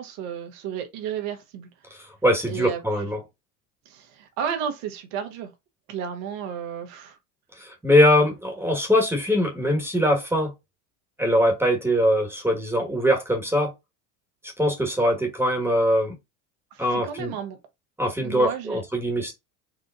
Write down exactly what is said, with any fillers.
heu, serait irréversible Ouais, c'est et dur heu, quand même, hein. ah ouais, non, c'est super dur. Clairement, heu, Mais, hem, en en soi, ce film, même si la fin, elle aurait pas été, heu, soi-disant ouverte comme ça, je pense que ça aurait été quand même, heu, c'est un quand même film un bon un film d'horreur moi j'ai entre guillemets